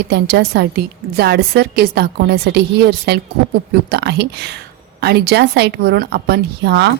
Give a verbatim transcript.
त्यांच्यासाठी जाडसर केस दाखवण्यासाठी ही हेअरस्टाईल खूप उपयुक्त आहे। आणि ज्या साईटवरून आपण ह्या